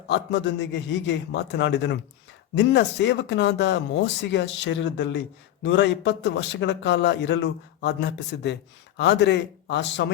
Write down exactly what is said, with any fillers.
ಆತ್ಮದೊಂದಿಗೆ ಹೀಗೆ ಮಾತನಾಡಿದನು, ನಿನ್ನ ಸೇವಕನಾದ ಮೋಶೆಯ ಶರೀರದಲ್ಲಿ ನೂರ ಇಪ್ಪತ್ತು ವರ್ಷಗಳ ಕಾಲ ಇರಲು ಆಜ್ಞಾಪಿಸಿದ್ದೆ, ಆದರೆ ಆ ಸಮಯ